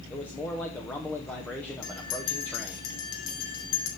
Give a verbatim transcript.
It was more like the rumble and vibration of an approaching train.